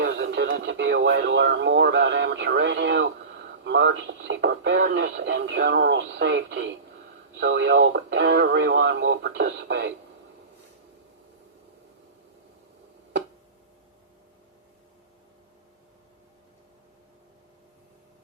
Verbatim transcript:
It was intended to be a way to learn more about amateur radio, emergency preparedness, and general safety. So we hope everyone will participate.